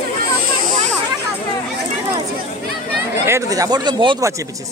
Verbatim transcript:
ए तो बहुत बात है पीछे।